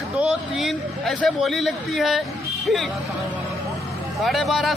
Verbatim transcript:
दो तीन ऐसे बोली लगती है। ठीक साढ़े बारह